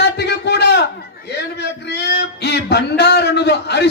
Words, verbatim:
ಕೂಡ ಏನ್ ಬೇಕ್ರಿ? ಈ ಭಂಡಾರ ಅನ್ನೋದು ಅರಿಶಿನ